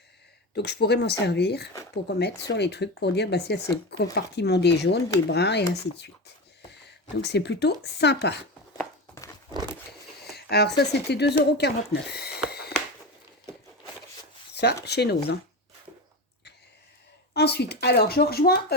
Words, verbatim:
Donc je pourrais m'en servir pour remettre sur les trucs, pour dire, bah c'est le compartiment des jaunes, des bruns et ainsi de suite. Donc c'est plutôt sympa. Alors ça c'était deux euros quarante-neuf. Ça chez Noz. Hein. Ensuite, alors je rejoins...